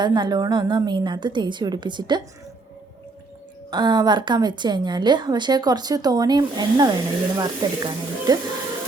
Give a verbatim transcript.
അത് നല്ലോണം ഒന്ന് മീനിനകത്ത് തേച്ച് പിടിപ്പിച്ചിട്ട് വറുക്കാൻ വെച്ച് കഴിഞ്ഞാൽ, പക്ഷേ കുറച്ച് തോനെയും എണ്ണ വേണം ഇതിന് വറുത്തെടുക്കാനായിട്ട്.